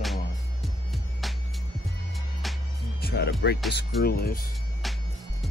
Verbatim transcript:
Try to break the screw loose.